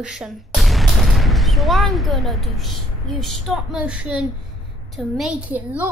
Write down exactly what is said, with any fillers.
motion. So I'm gonna do use stop motion to make it look